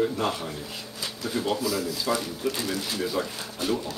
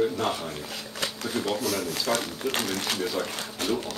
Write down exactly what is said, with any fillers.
nachrangig. Dafür braucht man dann den zweiten, dritten Menschen, der sagt, hallo, auch